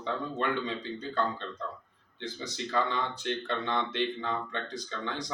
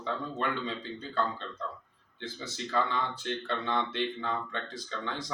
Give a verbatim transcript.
होता है मैं वर्ल्ड मैपिंग पे काम करता हूँ, जिसमें सिखाना, चेक करना, देखना, प्रैक्टिस करना ही